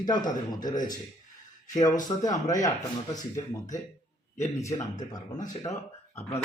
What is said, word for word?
এটাও তাদের মধ্যে রয়েছে। সেই অবস্থাতে আমরা এই আটান্নটা সিটের মধ্যে এর নিচে নামতে পারবো না, সেটাও আপনাদের